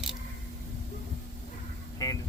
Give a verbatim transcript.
Hand